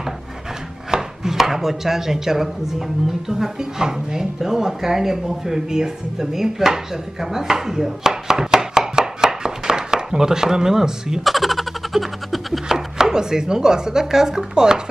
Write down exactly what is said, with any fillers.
E cabotiá, gente, ela cozinha muito rapidinho, né? Então a carne é bom ferver assim também pra já ficar macia, ó. Agora tá cheirando melancia. Se vocês não gostam da casca, pode